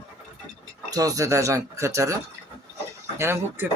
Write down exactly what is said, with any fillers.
toz deterjan katarım. Yani bu köpük